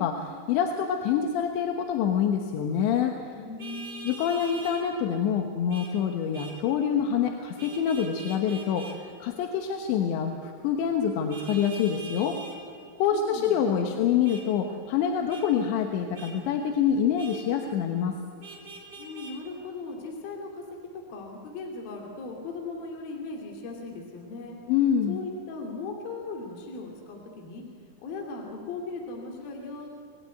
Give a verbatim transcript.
イラストが展示されていることが多いんですよね。図鑑やインターネットでも羽毛恐竜や恐竜の羽、化石などで調べると化石写真や復元図が見つかりやすいですよ。こうした資料を一緒に見ると羽がどこに生えていたか具体的にイメージしやすくなります。なるほど、実際の化石とか復元図があると子どももよりイメージしやすいですよね。うん、そういった羽毛恐竜の資料を使うときに親がここを見ると面白いよ